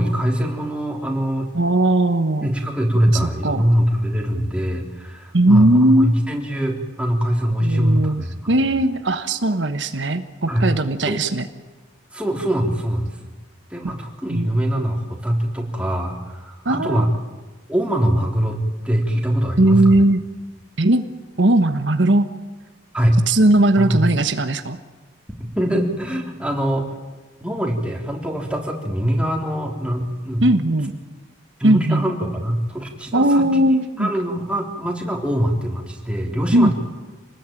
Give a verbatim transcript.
海鮮もの、あの、ね、おー、近くで採れたいろんなそっか。ものを食べれるんで、うーまあ、あの、もう一ん。年中、あの、海鮮美味しいもの食べれます。ええ、あ、そうなんですね。北はい。海道みたいでと、すね。そう、そうなんです、そうなんです。で、まあ、特に有名なのはホタテとか、あとは、あ大間のマグロって聞いたことああ、えりますかね。ええ、大間のマグロ、はい。普通のマグロと何があの、違うんですか？あの、青森って半島がふたつあって、右側の、なん、うんうん。うんう下半島かな。そっちん。の先にあるのが、町が大間っていう町で、漁師町なんおー、です。